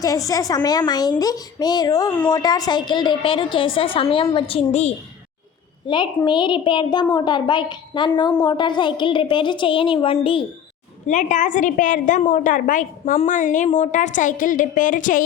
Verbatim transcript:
చేసే సమయం అయింది. మీరు మోటార్ సైకిల్ రిపేరు చేసే సమయం వచ్చింది. Let me repair the motor bike. నన్ను మోటార్ సైకిల్ రిపేర్ చేయనివ్వండి. Let us repair the motor bike. మమ్మల్ని మోటార్ సైకిల్ రిపేర్ చేయ